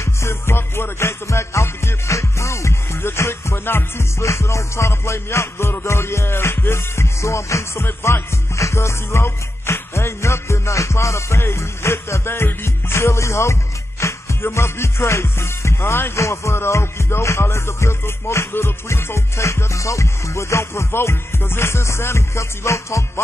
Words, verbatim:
Send fuck with a gangster Mac out to get trick through. You're trick, but not too slick, so don't try to play me out, little dirty ass bitch. So I'm giving some advice, cause he low, ain't nothing nice. Try to fade me, hit that baby, silly hoe. You must be crazy. I ain't going for the okey doke. I let the pistol smoke, little tweet, so take the toke. But don't provoke, cause this is Sandy, cause he low talk.